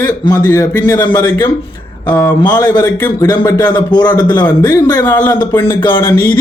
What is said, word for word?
மதிய பின்னிரம் வரைக்கும் மாலை வரைக்கும் இடம்பெற்ற அந்த போராட்டத்தில் வந்து இன்றைய நாளில் அந்த பெண்ணுக்கான நீதி